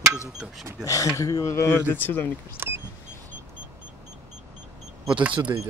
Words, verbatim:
Звук вообще идет. Вот отсюда, мне кажется. Вот отсюда идет.